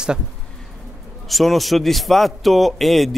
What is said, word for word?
Sono soddisfatto e